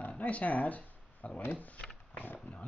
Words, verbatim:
Uh, nice hat, by the way. I have none.